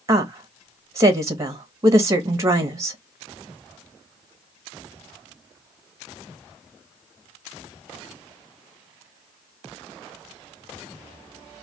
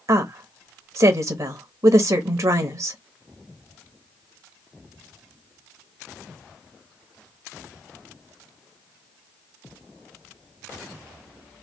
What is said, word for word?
"Ah," said Isabelle, with a certain dryness.